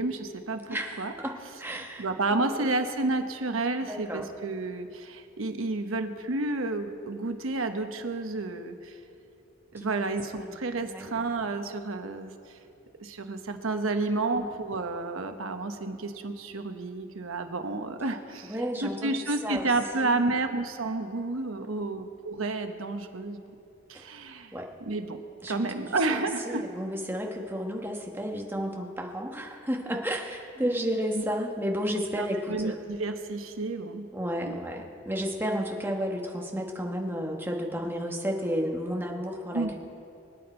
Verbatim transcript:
Je sais pas pourquoi. Bah, apparemment, c'est assez naturel, c'est parce D'accord. qu'ils ils veulent plus, heu, goûter à d'autres choses, heu, Qui voilà, ils sont très d'accord. restreints, heu, sur, heu, s sur certains aliments pour, heu, apparemment, c'est une question de survie, qu'avant, heu, Ouais, j'ai toutes les entendu choses qui ça étaient un peu aussi. amères ou sans goût, heu, au pourraient être dangereuses, bon. Ouais, Mais bon, j'ai quand même. entendu ça aussi, mais bon, mais c'est vrai que pour nous, là, c'est pas évident en tant que parents de gérer ça. Mais bon, j'espère, Faire des écoute, menus heu diversifiés, bon. Ouais, ouais, mais j'espère en tout cas, ouais, lui transmettre quand même, heu, tu vois, de par mes recettes et mon amour pour la cu Mmh.